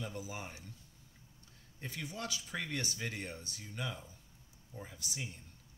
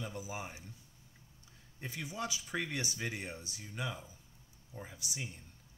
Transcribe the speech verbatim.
of a line. If you've watched previous videos, you know, or have seen,